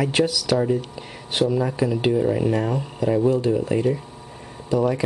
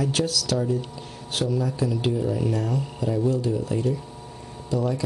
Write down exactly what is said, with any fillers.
I just started, so I'm not gonna do it right now, but I will do it later. But like